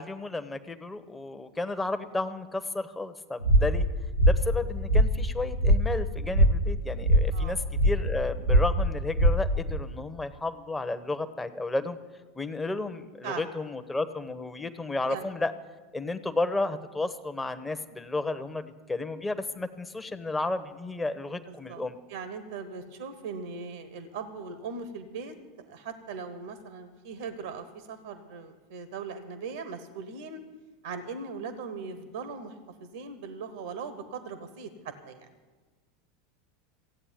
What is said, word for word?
اتعلموا لمّا كبروا وكان العربي بتاعهم مكسّر خالص، طب ده ليه؟ ده بسبب إن كان في شوية إهمال في جانب البيت، يعني في ناس كتير آآ بالرغم من الهجرة لأ، قدروا إن هم يحافظوا على اللغة بتاعة أولادهم وينقلوا لهم فعلًا، لغتهم وتراثهم وهويتهم ويعرّفوهم فعلًا. لأ، إن أنتم برّه هتتواصلوا مع الناس باللغة اللي هم بيتكلموا بيها، بس ما تنسوش إن العربي دي هي لغتكم بالضبط، الأم. يعني أنت بتشوف إن الأب والأم في البيت حتى لو مثلًا في هجرة أو في سفر في دولة أجنبية، مسؤولين عن إن ولادهم يفضلوا محتفظين باللغة ولو بقدر بسيط حتى يعني.